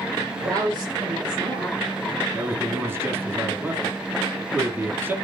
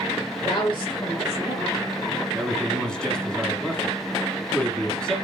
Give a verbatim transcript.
That was the next thing. Everything was just as I left it. Would it be acceptable?